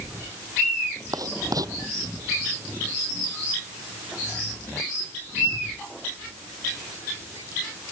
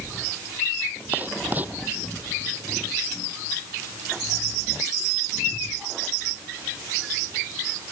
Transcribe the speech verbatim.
(no speech)